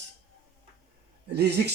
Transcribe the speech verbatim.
Les